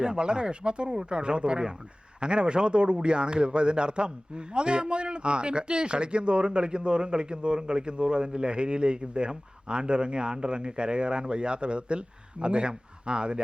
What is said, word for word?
വളരെ വിഷമത്തോടുകൂടിയാണ്. അങ്ങനെ വിഷമത്തോടു കൂടിയാണെങ്കിലും ഇപ്പം ഇതിൻ്റെ അർത്ഥം കളിക്കും തോറും കളിക്കും തോറും കളിക്കും തോറും കളിക്കും തോറും അതിൻ്റെ ലഹരിയിലേക്ക് ഇദ്ദേഹം ആണ്ടിറങ്ങി ആണ്ടിറങ്ങി കരകയറാൻ വയ്യാത്ത വിധത്തിൽ അദ്ദേഹം ആ അതിൻ്റെ